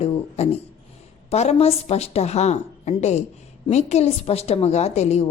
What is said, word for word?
అని. పరమ స్పష్ట అంటే మిక్కిలి స్పష్టముగా తెలియ